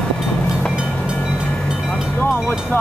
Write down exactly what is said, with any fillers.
I'm going with